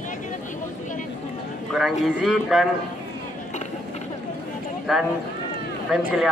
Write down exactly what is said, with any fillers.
kurang gizi dan dan ventilator.